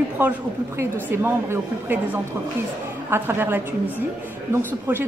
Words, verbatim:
Proche, au plus près de ses membres et au plus près des entreprises à travers la Tunisie. Donc ce projet